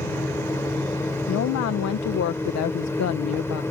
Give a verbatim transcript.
No man went to work without his gun nearby.